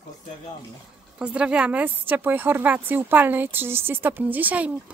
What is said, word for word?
Pozdrawiamy. Pozdrawiamy z ciepłej Chorwacji, upalnej, trzydzieści stopni dzisiaj.